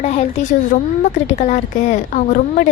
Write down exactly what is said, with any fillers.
health issues ரொம்ப கிரிட்டிக்கலாக இருக்குது, அவங்க ரொம்ப